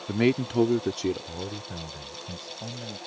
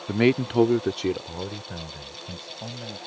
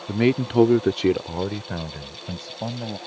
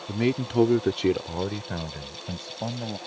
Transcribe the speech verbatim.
The maiden told her that she had already found him, and spun off